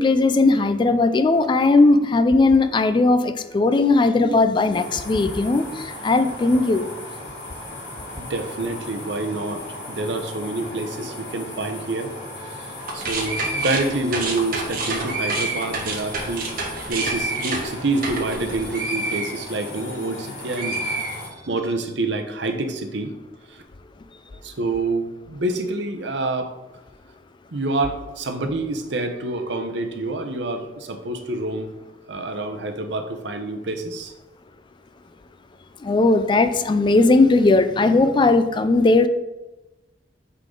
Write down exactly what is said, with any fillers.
places in Hyderabad. You know, I am having an idea of exploring Hyderabad by next week. You know, I'll ping you. Definitely, why not? There are so many places you can find here. So currently, when you step into Hyderabad, there are two places. Each city is divided into two places, like you know, old city and modern city, like high tech city. So basically, uh, you are somebody is there to accommodate you, or you are supposed to roam uh, around Hyderabad to find new places. Oh, that's amazing to hear. I hope I'll come there.